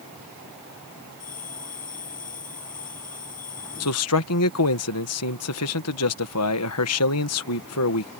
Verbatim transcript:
So striking a coincidence seemed sufficient to justify a Herschelian sweep for a week.